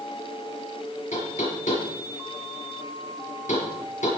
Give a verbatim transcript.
(no speech)